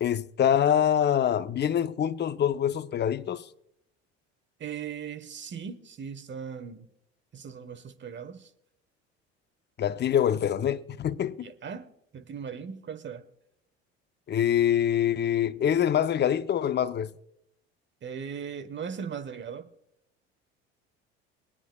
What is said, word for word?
Está, vienen juntos dos huesos pegaditos. Eh, sí, sí, están estos dos huesos pegados. La tibia o el peroné. ¿Y ah? ¿De Tin Marín? ¿Cuál será? Eh, ¿es el más delgadito o el más grueso? Eh, no es el más delgado.